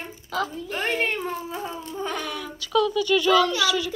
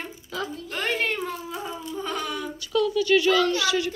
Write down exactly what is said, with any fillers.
Öyleyim, Allah Allah. Çikolata çocuğu olmuş çocuk.